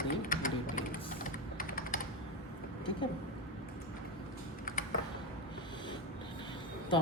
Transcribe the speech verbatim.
सी details, ठीक है।